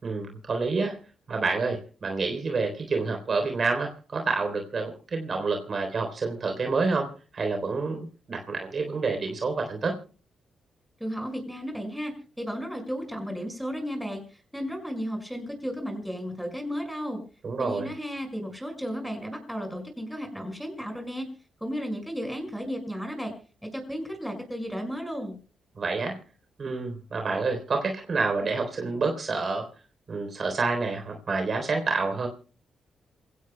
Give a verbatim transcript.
Ừm, có lý á. Mà bạn ơi, bạn nghĩ về cái trường học ở Việt Nam á, có tạo được, ờ, cái động lực mà cho học sinh thử cái mới hông? Hay là vẫn đặt nặng cái vấn đề điểm số và thành tích? Trường học ở Việt Nam đó bạn ha, thì vẫn rất là chú trọng về điểm số đó nha bạn, nên rất là nhiều học sinh có chưa có mạnh dạn mà thử cái mới đâu. Đúng Tuy nhiên rồi, đó ha, thì một số trường các bạn đã bắt đầu là tổ chức những cái hoạt động sáng tạo rồi nè, cũng như là những cái dự án khởi nghiệp nhỏ đó bạn, để cho khuyến khích là cái tư duy đổi mới luôn. vậy á. Ừm, mà bạn ơi, có cái cách nào mà để học sinh bớt sợ, ừm, sợ sai nè, hoặc mà dám sáng tạo hơn?